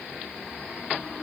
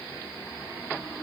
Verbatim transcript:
(no speech)